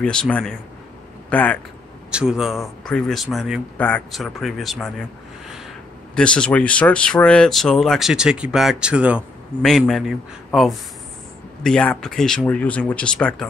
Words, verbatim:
previous menu, back to the previous menu, back to the previous menu. This is where you search for it, so it'll actually take you back to the main menu of the application we're using, which is Specto.